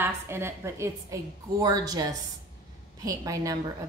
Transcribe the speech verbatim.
glass in it, but it's a gorgeous paint by number of